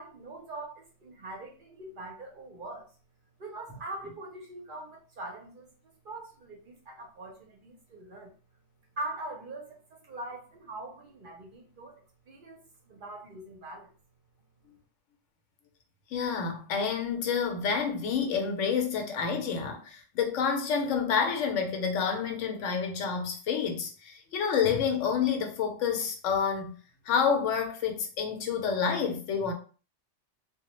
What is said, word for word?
that no job is inherently better or worse because every position comes with challenges, responsibilities, and opportunities to learn. And our real success lies in how we navigate those experiences without losing balance. Yeah, and uh, when we embrace that idea, the constant comparison between the government and private jobs fades. You know, leaving only the focus on how work fits into the life we want.